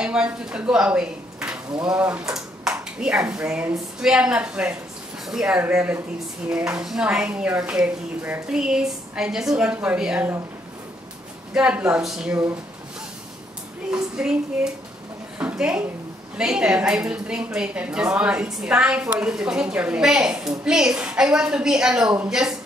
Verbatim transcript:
I want you to go away. Oh, we are friends. We are not friends. We are relatives here. No. I'm your caregiver. Please, I just want to be alone. God loves you. Please drink it. Okay? Later. I will drink later. Just no, it's here. Time for you to drink your medicine. Please, I want to be alone. Just